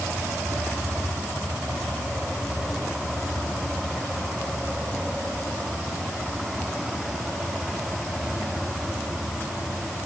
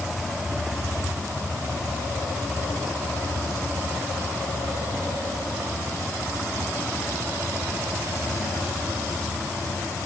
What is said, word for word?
(no speech)